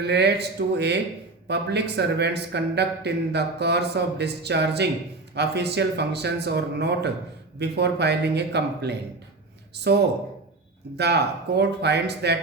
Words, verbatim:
relates to a public servant's conduct in the course of discharging official functions or not before filing a complaint. So the court finds that